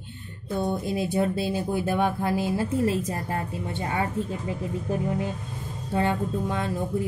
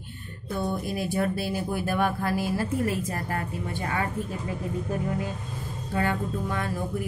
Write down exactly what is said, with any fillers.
તો એને જડ દઈને કોઈ દવાખાને નથી લઈ જતા. તેમજ આર્થિક એટલે કે દીકરીઓને ઘણા કુટુંબમાં નોકરી